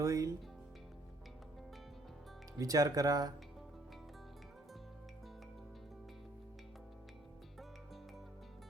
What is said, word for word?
होईल? विचार करा.